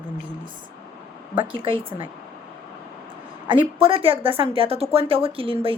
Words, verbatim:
लिहिलीस, बाकी काहीच नाही. आणि परत एकदा सांगते, आता तू कोणत्या वकिलीन बाई